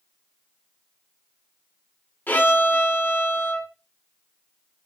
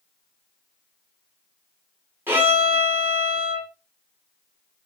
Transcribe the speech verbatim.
(no speech)